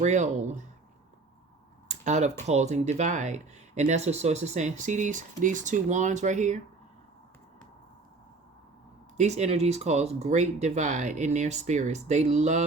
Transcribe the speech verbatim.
realm out of causing divide. And that's what Source is saying. See these, these two wands right here? These energies cause great divide in their spirits. They love